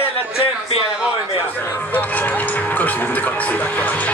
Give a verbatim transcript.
Teille tsemppiä ja voimia! kaksikymmentäkaksi.